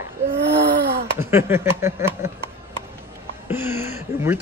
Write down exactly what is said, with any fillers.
É muito